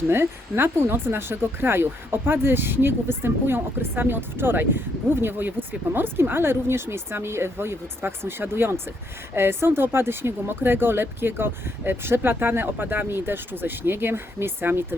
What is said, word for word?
Na północy naszego kraju opady śniegu występują okresami od wczoraj, głównie w województwie pomorskim, ale również miejscami w województwach sąsiadujących. Są to opady śniegu mokrego, lepkiego, przeplatane opadami deszczu ze śniegiem, miejscami